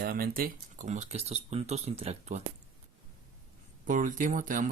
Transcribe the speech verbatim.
Nuevamente, cómo es que estos puntos interactúan. Por último tenemos